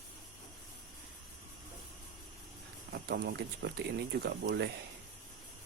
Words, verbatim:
atau mungkin seperti ini juga boleh.